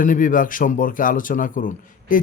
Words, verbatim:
শ্রেণীবিভাগ সম্পর্কে আলোচনা করুন।